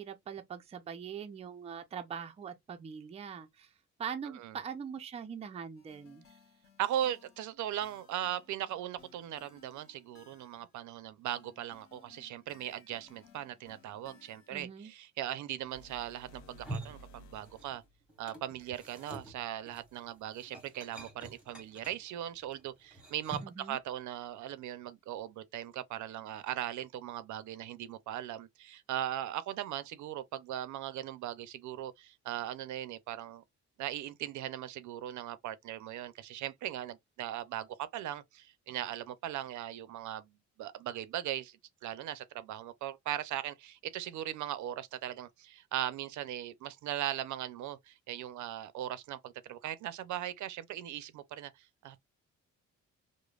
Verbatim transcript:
Hirap pala pagsabayin yung, ah, trabaho at pamilya. Paano Mm. paano mo siya hina-handle? Ako sa totoo lang, ah, pinakauna ko 'tong naramdaman siguro nung mga panahon na bago pa lang ako kasi siyempre may adjustment pa na tinatawag siyempre, Mhm. ah, hindi naman sa lahat ng pagkakataon kapag bago ka, ah, pamilyar ka na sa lahat ng, ah, bagay siyempre kailangan mo pa rin i-familiarize 'yun. So, although may mga Mhm. pagkakataon na alam mo 'yun, mag-o-overtime ka para lang, ah, aralin 'tong mga bagay na hindi mo pa alam. Ah, ako naman siguro 'pag, ah, mga gano'ng bagay siguro, ah, ano na 'yun, eh, parang naiintindihan naman siguro ng, ah, partner mo 'yun kasi siyempre nga nag na bago ka pa lang, inaalam mo pa lang, ah, yung mga ba bagay-bagay si lalo na sa trabaho mo. Pa para sa'kin ito siguro yung mga oras na talagang, ah, minsan, eh, mas nalalamangan mo, eh, yung, ah, oras ng pagtatrabaho. Kahit nasa bahay ka siyempre iniisip mo pa rin na, ah